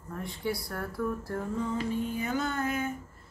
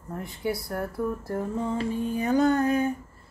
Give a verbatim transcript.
não esqueça do teu nome, ela é